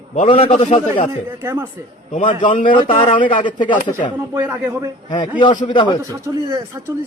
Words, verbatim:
বলো না কত সাল থেকে আছে ক্যাম্প আছে? তোমার জন্মেরও তার অনেক আগে থেকে আছে ক্যাম্প। সাতানব্বই এর আগে হবে। হ্যাঁ, কি অসুবিধা হয়েছে? সাতচল্লিশ